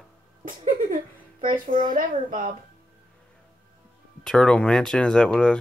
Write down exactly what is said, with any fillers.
First world ever, Bob. Turtle Mansion, is that what it was?